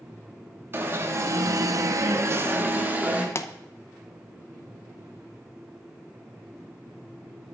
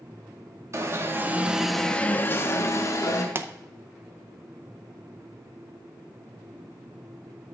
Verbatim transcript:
(no speech)